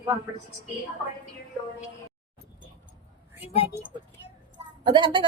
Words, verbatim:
one for sixteen according to your donate. Ada, antay